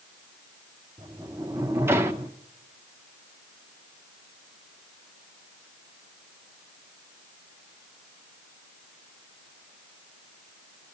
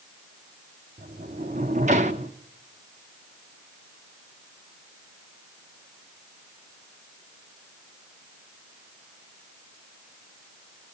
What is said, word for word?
(no speech)